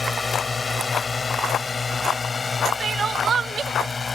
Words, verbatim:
(no speech)